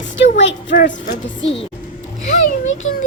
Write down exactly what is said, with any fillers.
Let's do white first for the seed. Hi, you're making the